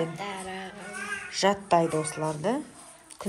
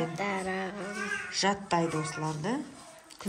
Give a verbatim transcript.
Жаттай достарды